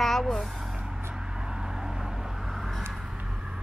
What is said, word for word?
Tower